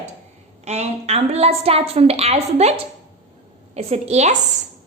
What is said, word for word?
And umbrella starts from the alphabet. Is it S?